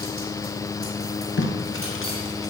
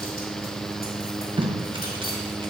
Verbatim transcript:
(no speech)